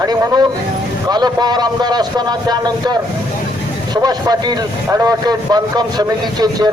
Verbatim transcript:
आणि म्हणून काल पवार आमदार असताना त्यानंतर सुभाष पाटील ॲडव्होकेट बांधकाम समितीचे चेअरमन